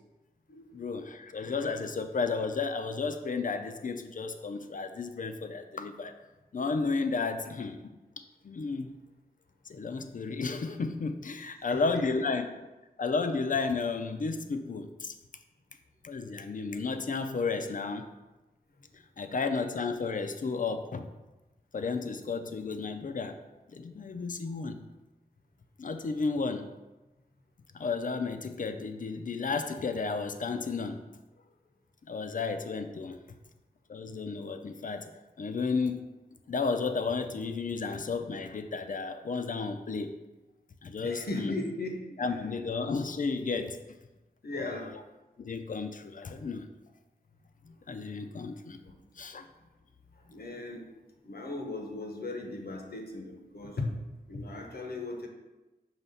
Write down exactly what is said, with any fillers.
Bro, it was just as a surprise. I was just, I was just praying that this gift will just come through as this Brentford has delivered, not knowing that it's a long story. along the line, along the line, um, these people, what's their name? Nottingham Forest now. I carried Nottingham Forest two up for them to score two goals. My brother, they did not even see one, not even one. I was out my ticket, the, the, the last ticket that I was counting on. That was how it went to. Just don't know what. In fact, I'm even that was what I wanted to even use and solve my data. That once that one play, I just mm, I'm the door. Sure you get. Yeah. It didn't come through. I don't know. That didn't come through. And my own was was very devastating because you know I actually wanted